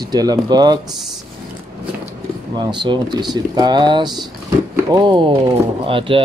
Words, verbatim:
Di dalam box langsung diisi tas. Oh, ada